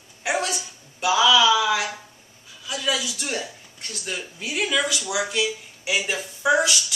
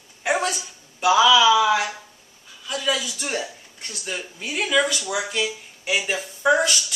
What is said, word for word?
Everyone's, bye. How did I just do that? Because the median nerve is working, and the first